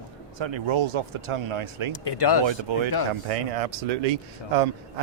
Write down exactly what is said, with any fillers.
Certainly rolls off the tongue nicely. It does. Avoid the Void campaign, absolutely. So. Um,